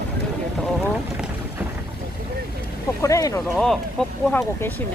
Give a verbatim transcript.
또 포크레인으로 복구하고 계시면